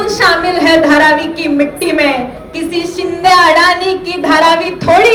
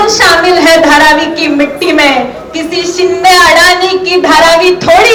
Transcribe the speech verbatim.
शामिल है धारावी की मिट्टी में, किसी शिंदे अडानी की धारावी थोड़ी